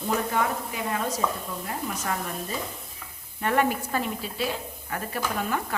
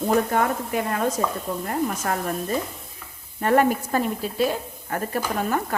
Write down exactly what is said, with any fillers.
உங்களுக்கு காரத்துக்கு தேவையான அளவு சேர்த்துக்கோங்க. மசால் வந்து நல்லா மிக்ஸ் பண்ணி விட்டுட்டு அதுக்கப்புறம் தான்